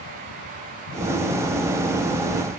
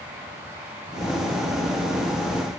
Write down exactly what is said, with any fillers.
(no speech)